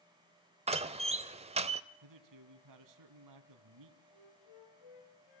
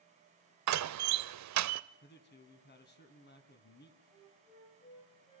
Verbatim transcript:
Hitherto we've had a certain lack of meat